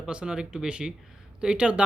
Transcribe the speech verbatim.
Percent আর একটু বেশি। তো এটার দাম